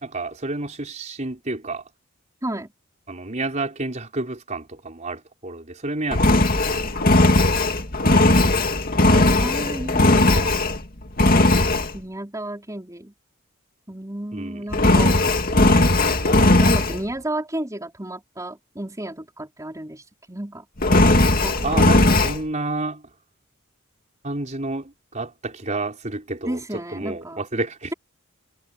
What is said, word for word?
なんかそれの出身っていうか、はい。あの宮沢賢治博物館とかもあるところで、それ目当てで。宮沢賢治。うーん、なんか、宮沢賢治が泊まった温泉宿とかってあるんでしたっけ？なんか。ああ、そんな感じのがあった気がするけど、ちょっともう忘れかけて。